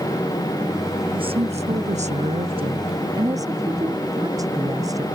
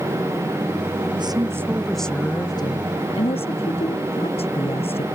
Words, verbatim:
Some photos loading, and as I can do it,